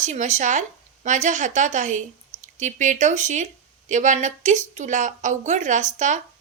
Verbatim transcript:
ची मशाल माझ्या हातात आहे, ती पेटवशील तेव्हा नक्कीच तुला अवघड रास्ता